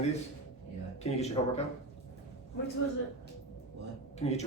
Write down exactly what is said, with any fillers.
These? Yeah. Can you get your homework out? Which was it? What? Can you get your